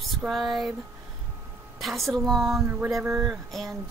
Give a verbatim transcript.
subscribe, pass it along or whatever, and